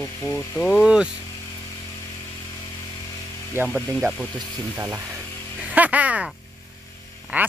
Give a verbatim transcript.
Putus. Yang penting nggak putus cinta lah.